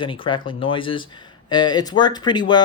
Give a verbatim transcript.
any crackling noises. Uh, it's worked pretty well.